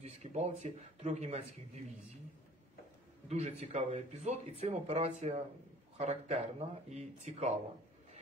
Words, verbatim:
в Зюйській балці трьох німецьких дивізій. Дуже цікавий епізод, і цим операція характерна і цікава.